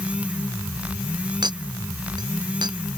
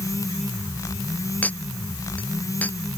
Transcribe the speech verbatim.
(no speech)